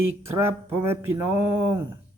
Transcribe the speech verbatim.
ดีครับพ่อแม่พี่น้อง